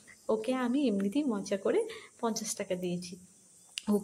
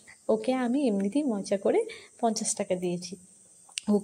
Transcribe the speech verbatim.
ওকে আমি এমনিতেই মজা করে পঞ্চাশ টাকা দিয়েছি।